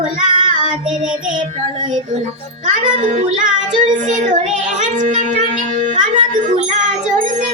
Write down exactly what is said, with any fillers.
দোলা তেরে দে প্রলয় দোলা কানত গুলা জোরসে ধরে হ্যাচকা টানে কানত গুলা জোরসে